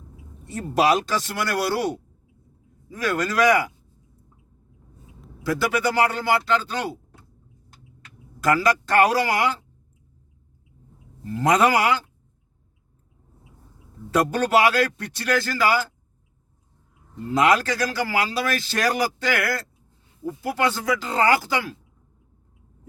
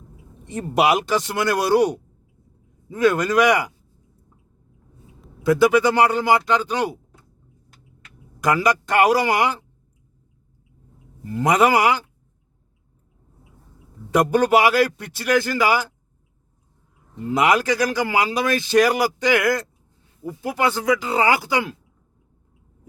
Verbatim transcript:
ఈ బాల్కస్మ్ అనేవారు నువ్వెవనివా? పెద్ద పెద్ద మాటలు మాట్లాడుతున్నావు. కండ కావురమా, మదమా, డబ్బులు బాగా పిచ్చిలేసిందా? నాలుక కనుక మందమై షేర్లు వస్తే ఉప్పు పసుపు పెట్టి రాకుతాం.